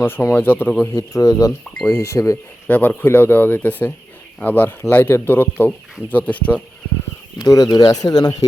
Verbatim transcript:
সময় যতটুকু হিট প্রয়োজন ওই হিসেবে পেপার খুলেও দেওয়া যাইতেছে। আবার লাইটের দূরত্বও যথেষ্ট দূরে দূরে আছে যেন